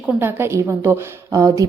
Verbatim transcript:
ಕೊಂಡಾಗ ಈ ಒಂದು ದೀಪ